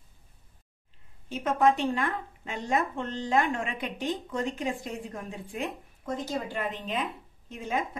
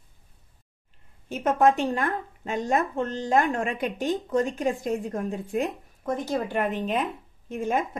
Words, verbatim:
இப்போ பார்த்தீங்கன்னா நல்லா ஃபுல்லாக நுரக்கட்டி கொதிக்கிற ஸ்டேஜுக்கு வந்துருச்சு. கொதிக்க விட்டுறாதீங்க. இதில்